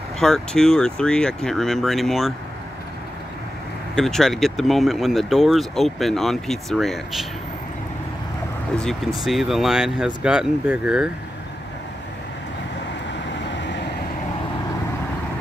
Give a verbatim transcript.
part two or three, I can't remember anymore. I'm gonna try to get the moment when the doors open on Pizza Ranch. As you can see, the line has gotten bigger.